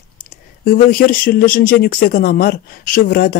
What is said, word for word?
Ывыл хер шүллешінчен үксе гына мар, шывра